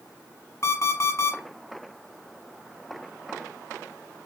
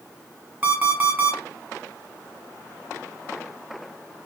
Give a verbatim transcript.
(no speech)